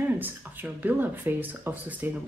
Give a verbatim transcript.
Hence, after a build-up phase of sustainable